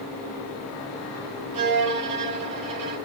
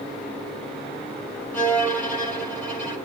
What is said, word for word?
(no speech)